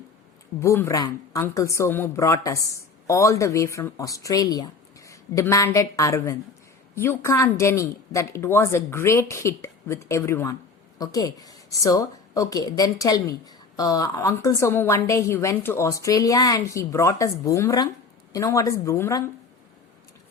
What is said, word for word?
Boomerang, Uncle Somu brought us all the way from Australia, demanded Arvind. You can't deny that it was a great hit with everyone. Okay, so, okay, then tell me, uh, Uncle Somu one day he went to Australia and he brought us Boomerang. You know what is Boomerang?